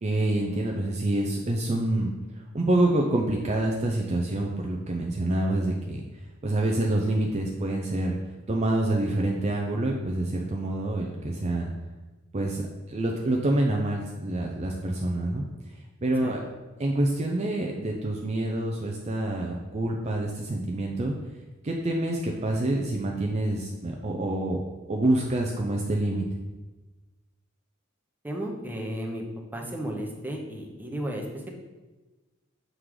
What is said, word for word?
Okey, entiendo, pues sí, es es un un poco co complicada esta situación por lo que mencionabas de que, pues, a veces los límites pueden ser tomados de diferente ángulo y, pues, de cierto modo, el que sea, pues, lo lo tomen a mal la las personas, ¿no? Pero Sí. en cuestión de de tus miedos o esta culpa, de este sentimiento, ¿qué temes que pase si mantienes o o o buscas como este límite? Temo que mi papá se moleste y y digo, especie